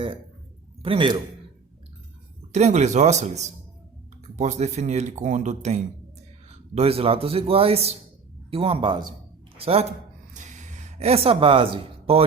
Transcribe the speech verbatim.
É, primeiro, o triângulo isósceles, eu posso definir ele quando tem dois lados iguais e uma base, certo? Essa base pode